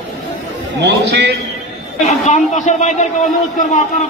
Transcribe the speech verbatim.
মঞ্চের গান পাশের ভাইদেরকে অনুরোধ করবো আপনারা